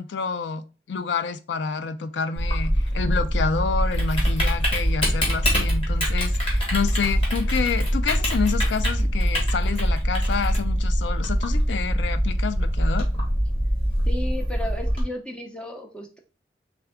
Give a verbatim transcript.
encuentro lugares para retocarme el bloqueador, el maquillaje y hacerlo así. Entonces, no sé, ¿tú qué, tú qué haces en esos casos que sales de la casa, hace mucho sol? O sea, ¿tú sí te reaplicas bloqueador? Sí, pero es que yo utilizo justo